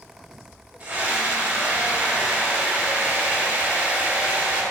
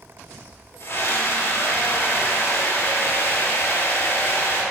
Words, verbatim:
(no speech)